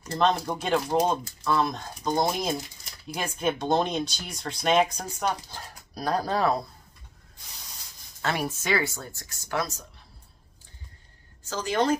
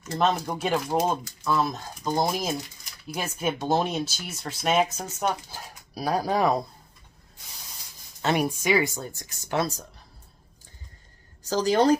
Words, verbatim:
your mom would go get a roll of um, bologna and you guys could have bologna and cheese for snacks and stuff. Not now. I mean, seriously, it's expensive. So the only